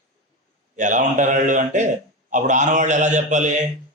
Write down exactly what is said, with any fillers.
ఎలా ఉంటారు వాళ్ళు అంటే, అప్పుడు ఆనవాళ్ళు ఎలా చెప్పాలి?